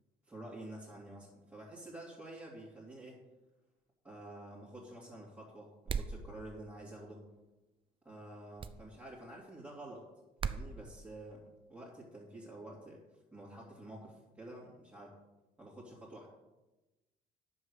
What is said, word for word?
في رأي الناس عني مثلا. فبحس ده شوية بيخليني ايه آه ما اخدش مثلا الخطوة، ما اخدش القرار اللي انا عايز اخده. آه فمش عارف، انا عارف ان ده غلط يعني، بس آه وقت التنفيذ او وقت ما اتحط في الموقف كده مش عارف، ما باخدش خطوة.